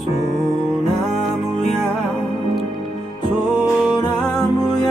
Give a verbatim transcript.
소나무야 소나무야